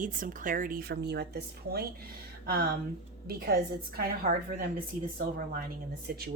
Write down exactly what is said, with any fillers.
need some clarity from you at this point, um, because it's kind of hard for them to see the silver lining in the situation.